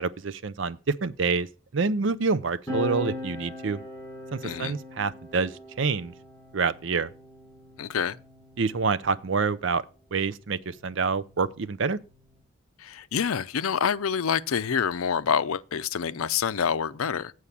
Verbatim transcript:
positions on different days and then move your marks a little if you need to, since the Hmm. sun's path does change throughout the year. Okay. Do you want to talk more about ways to make your sundial work even better? Yeah, you know, I really like to hear more about ways to make my sundial work better.